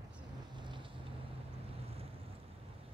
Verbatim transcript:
(no speech)